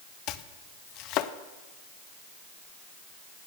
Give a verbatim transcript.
(no speech)